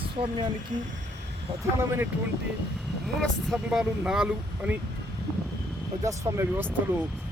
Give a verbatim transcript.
ప్రజాస్వామ్యానికి ప్రధానమైనటువంటి మూల స్తంభాలు నాలుగు అని ప్రజాస్వామ్య వ్యవస్థలో